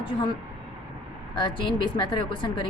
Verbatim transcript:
जो हम chain base method का क्वेश्चन करेंगे